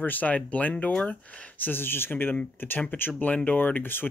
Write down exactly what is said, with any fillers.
Side blend door. So this is just going to be the, the temperature blend door to switch